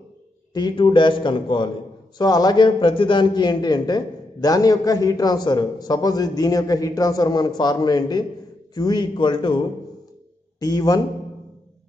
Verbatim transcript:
Tea two dash కనుక్కోవాలి. So అలాగే ప్రతిదానికి ఏంటి అంటే దాని యొక్క హీట్ ట్రాన్స్ఫర్, సపోజ్ దీని యొక్క హీట్ ట్రాన్స్ఫర్ మనకు ఫార్ములా ఏంటి, Q equal to tea one